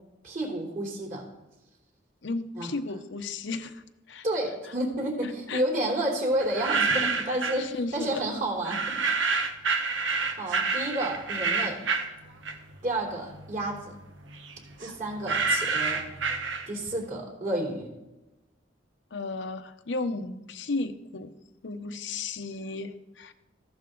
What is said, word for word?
屁股呼吸的。用屁股呼吸。对，有点恶趣味的样子，但是但是很好玩。好，第一个人类，第二个鸭子，第三个企鹅，第四个鳄鱼。呃，用屁股呼吸，